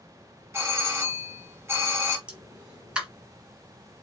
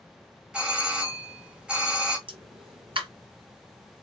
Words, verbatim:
(no speech)